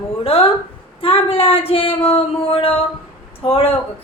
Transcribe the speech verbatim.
મૂળો થાંભલા જેવો મૂળો થોડોક